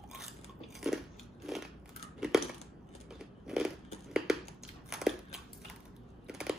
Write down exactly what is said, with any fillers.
(no speech)